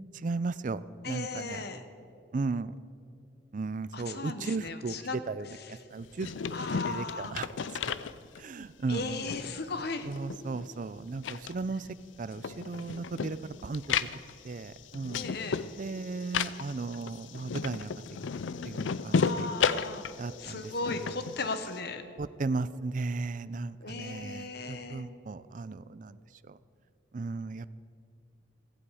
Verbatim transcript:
違いますよ。ええなんかね、ええ。うん。うん、あ、そう、宇そうなんですね。宙服を着てたような気がした。宇宙服を着て出てきたなみたいな。うん。ええ、すごい。そうそうそう。なんか後ろの席から後ろの扉からバンって出てきて、うん。ええええ。で、あの、ま、舞台に上がっていくっていう感じだああ、ったんですけすごい凝ってど。ますね。凝ってますね。なんかね、曲ええ。も、あの、なんでしょう、うーん、や